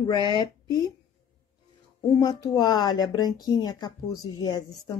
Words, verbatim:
wrap, uma toalha branquinha, capuz e viés estampado.